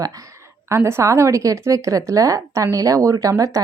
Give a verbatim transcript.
அந்த சாதம் வடிக்க எடுத்து வைக்கிறதுல தண்ணியில் ஒரு டம்ளர்